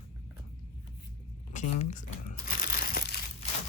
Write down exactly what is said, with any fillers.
kings and